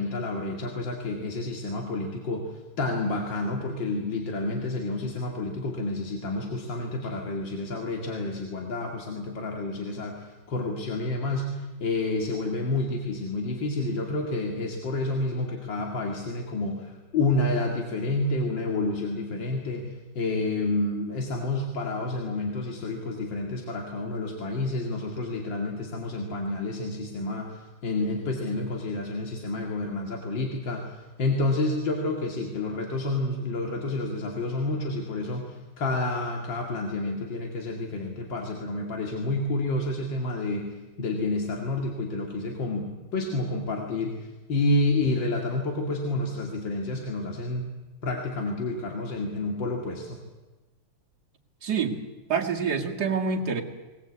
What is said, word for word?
la brecha pues a que ese sistema político tan bacano, porque literalmente sería un sistema político que necesitamos justamente para reducir esa brecha de desigualdad, justamente para reducir esa corrupción y demás, eh, se vuelve muy difícil, muy difícil, y yo creo que es por eso mismo que cada país tiene como una edad diferente, una evolución diferente, eh, estamos parados en momentos históricos diferentes para cada uno de los países. Nosotros literalmente estamos en pañales en sistema, en, pues teniendo en consideración el sistema de gobernanza política. Entonces yo creo que sí, que los retos, son, los retos y los desafíos son muchos, y por eso cada, cada planteamiento tiene que ser diferente, parce, pero me pareció muy curioso ese tema de, del bienestar nórdico, y te lo quise como, pues, como compartir y, y relatar un poco pues como nuestras diferencias que nos hacen prácticamente ubicarnos en, en un polo opuesto. Sí, parce, sí, es un tema muy interesante.